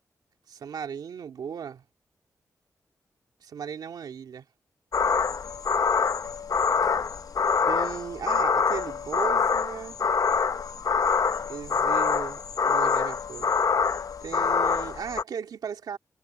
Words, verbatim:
San Marino, boa. San Marino é uma ilha. Tem... Ah, aquele Bósnia. Exílio. Não, já foi. Tem... Ah, aquele aqui parece que é